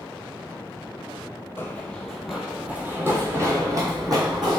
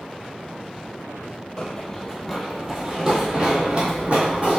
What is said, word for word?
(no speech)